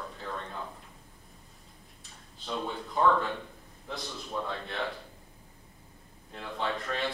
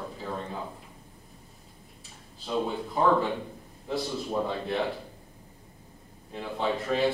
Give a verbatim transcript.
are pairing up. So with carbon, this is what I get. And if I trans